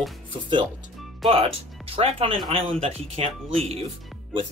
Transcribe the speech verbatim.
fulfilled. But, trapped on an island that he can't leave,